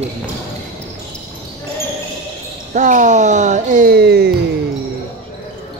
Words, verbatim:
Ta eh